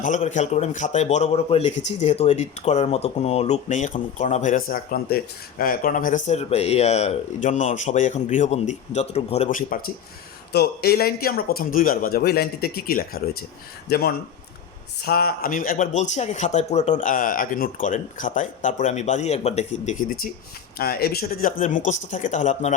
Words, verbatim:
ভালো করে খেয়াল করবেন, আমি খাতায় বড় বড় করে লিখেছি, যেহেতু এডিট করার মতো কোনো লুক নেই এখন। করোনা ভাইরাসের আক্রান্তে করোনা ভাইরাসের জন্য সবাই এখন গৃহবন্দী, যতটুকু ঘরে বসেই পারছি। তো এই লাইনটি আমরা প্রথম দুইবার বাজাবো। এই লাইনটিতে কী কী লেখা রয়েছে, যেমন সা, আমি একবার বলছি, আগে খাতায় পুরোটা আগে নোট করেন খাতায়, তারপরে আমি বাজিয়ে একবার দেখি দেখিয়ে দিচ্ছি। এই বিষয়টা যদি আপনাদের মুখস্থ থাকে তাহলে আপনারা